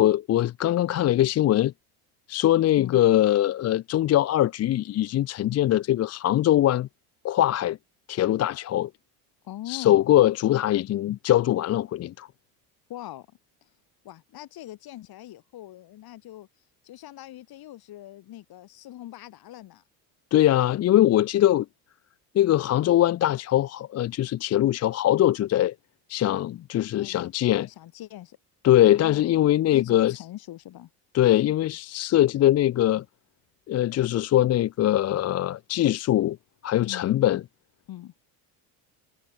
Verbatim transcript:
我我刚刚看了一个新闻，说那嗯。个呃中交二局已经承建的这个杭州湾跨海铁路大桥，首哦。个主塔已经浇筑完了混凝土。哇哦，哇，那这个建起来以后，那就就相当于这又是那个四通八达了呢。对呀，因为我记得那个杭州湾大桥好呃，就是铁路桥好早就在想就是就就想建。想建是，对，但是哦，因为那个一直不成熟是吧？对，因为设计的那个呃，就是说那个技术还有嗯成本，嗯。